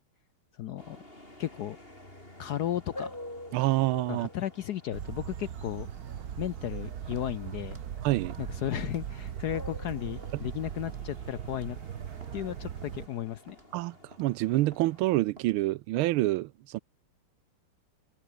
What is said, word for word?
その結構過労とかあ働きすぎちゃうと、僕結構メンタル弱いんで、はい、なんかそれそれがこう管理できなくなっちゃったら怖いなっていうのはちょっとだけ思いますね。ああ、もう自分でコントロールできる、いわゆるその